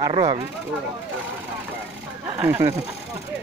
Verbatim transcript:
Arroz.